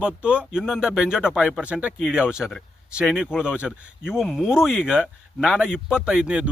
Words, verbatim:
ಮತ್ತು ಇನ್ನೊಂದ ಬೆಂಜೋಟ five percent ಕೀಡಿ ಔಷಧ ರೀ, ಶೇಣಿ ಕುಳದ ಔಷಧ. ಇವು ಮೂರು ಈಗ ನಾನು ಇಪ್ಪತ್ತೈದನೇ